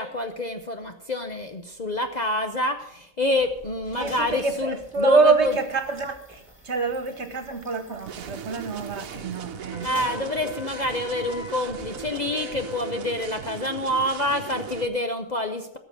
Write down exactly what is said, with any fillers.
qualche informazione sulla casa e magari eh, sul dove... La vecchia casa, cioè la loro vecchia casa un po' la conosco, quella nuova no. Eh, dovresti magari avere un complice lì che può vedere la casa nuova e farti vedere un po' gli spazi